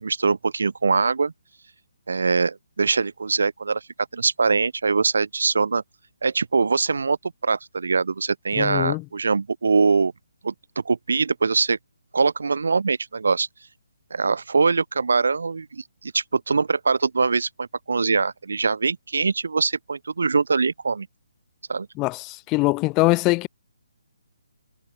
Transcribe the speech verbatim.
mistura um pouquinho com água, é, deixa ele cozinhar e quando ela ficar transparente, aí você adiciona. É tipo, você monta o prato, tá ligado? Você tem a, Uhum. o jambu, o, o tucupi, depois você coloca manualmente o negócio. É a folha, o camarão e, e, tipo, tu não prepara tudo de uma vez e põe pra cozinhar. Ele já vem quente e você põe tudo junto ali e come, sabe? Nossa, que louco. Então esse aí que